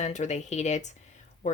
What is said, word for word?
or they hate it, or